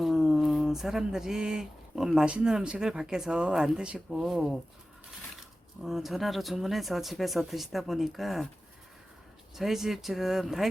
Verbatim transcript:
음, 사람들이 맛있는 음식을 밖에서 안 드시고 어, 전화로 주문해서 집에서 드시다 보니까 저희 집 지금 다이